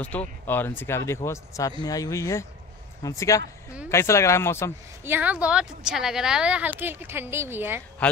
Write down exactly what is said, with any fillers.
दोस्तों और हंसिका भी देखो साथ में आई हुई है। हंसिका कैसा लग रहा है मौसम? यहाँ बहुत अच्छा लग रहा है, हल्की हल्की ठंडी भी है।